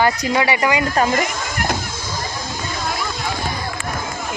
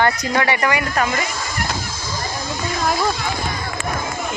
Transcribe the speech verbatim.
ఆ చిన్నోడు ఎటమైంది తమ్ముడు?